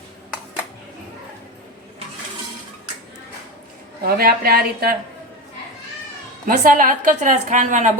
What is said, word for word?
હવે આપણે આ રીતે મસાલા અધકચરા જ ખાંડવાના,